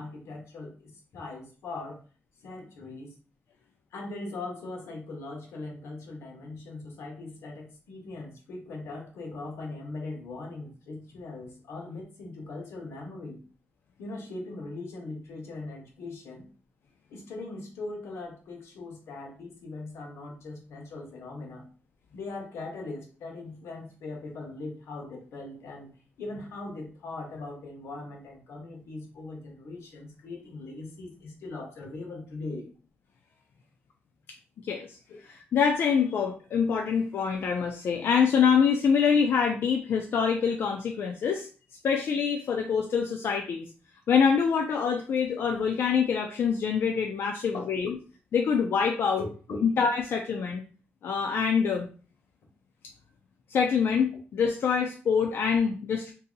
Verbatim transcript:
architectural styles for centuries. And there is also a psychological and cultural dimension. Societies that experience frequent earthquake often embedded warnings, rituals, or myths into cultural memory, you know, shaping religion, literature, and education. Studying historical earthquakes shows that these events are not just natural phenomena. They are catalysts that influence where people lived, how they built, and even how they thought about the environment and communities over generations, creating legacies still observable today. Yes, that's an import, important point, I must say. And tsunamis similarly had deep historical consequences, especially for the coastal societies. When underwater earthquakes or volcanic eruptions generated massive waves, they could wipe out entire settlement uh, and uh, settlement, destroy sport, and destroy